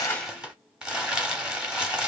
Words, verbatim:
(no speech)